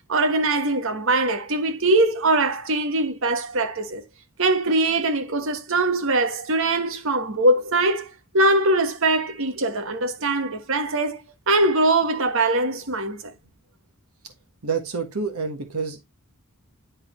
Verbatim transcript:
Organizing combined activities or exchanging best practices can create an ecosystems where students from both sides learn to respect each other, understand differences, and grow with a balanced mindset. That's so true, and because